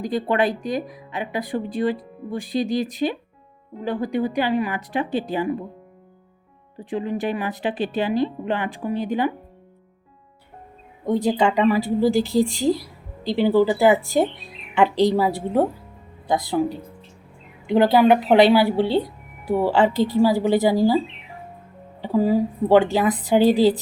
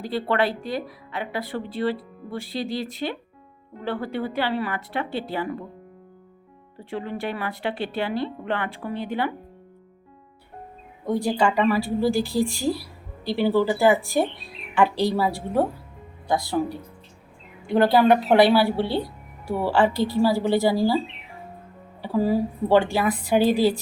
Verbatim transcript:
এদিকে কড়াইতে আর একটা সবজিও বসিয়ে দিয়েছি। ওগুলো হতে হতে আমি মাছটা কেটে আনবো। তো চলুন যাই মাছটা কেটে আনি। ওগুলো আঁচ কমিয়ে দিলাম। ওই যে কাটা মাছগুলো দেখিয়েছি টিফিন কৌটাতে আছে, আর এই মাছগুলো তার সঙ্গে। এগুলোকে আমরা ফলাই মাছ বলি, তো আর কে কী মাছ বলে জানি না। এখন বড়দি আঁশ ছাড়িয়ে দিয়েছি।